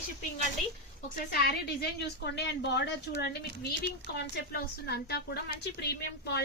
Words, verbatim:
Shipping అండి. ఒకసారి sari design చూసుకోండి అండ్ బార్డర్ చూడండి, మీకు వీవింగ్ కాన్సెప్ట్ లో వస్తుంది. అంతా కూడా మంచి ప్రీమియం క్వాలిటీ